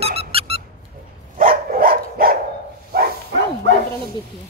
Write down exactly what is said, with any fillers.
Hmm, entra l'obiettivo.